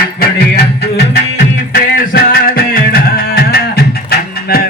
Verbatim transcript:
அப்படி அன்பு நீ பேசாதேடா அண்ணன்